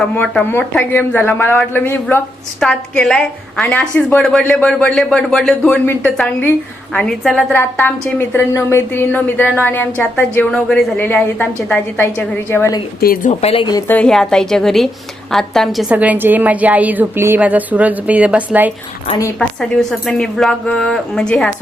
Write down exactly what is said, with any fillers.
मोठा मोठा गेम झाला. मला वाटलं मी ब्लॉग स्टार्ट केलाय आणि अशीच बडबडले बडबडले बडबडले दोन मिनिटं चांगली. आणि चला तर आता आमचे मित्रांनो मैत्रिणींनो मित्रांनो आणि आमचे आता जेवण वगैरे झालेले आहेत. आमचे दाजी ताईच्या घरी जेवायला ते झोपायला गेले तर ह्या ताईच्या घरी आता आमचे सगळ्यांचे माझी आई झोपली, माझा सूरज बसलाय. आणि पाच सहा दिवसात मी ब्लॉग म्हणजे ह्या